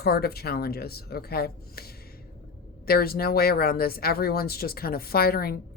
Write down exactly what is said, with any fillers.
card of challenges, okay? There's no way around this. Everyone's just kind of fighting,